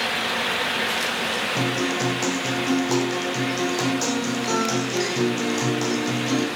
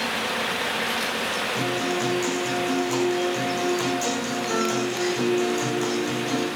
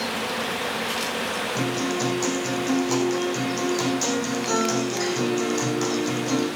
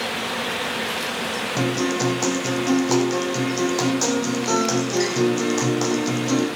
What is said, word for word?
(no speech)